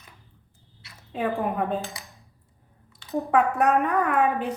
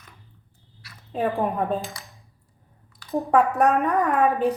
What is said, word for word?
এরকম হবে, খুব পাতলা না আর বেশি